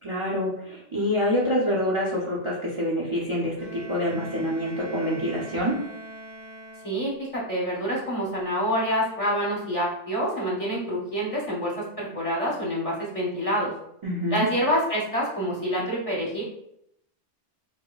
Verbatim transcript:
Claro. ¿Y hay otras verduras o frutas que se beneficien de este tipo de almacenamiento con ventilación? Sí, fíjate, verduras como zanahorias, rábanos y apio se mantienen crujientes en bolsas perforadas o en envases ventilados. Las Ujú. hierbas frescas como cilantro y perejil